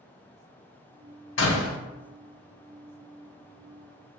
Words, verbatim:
(no speech)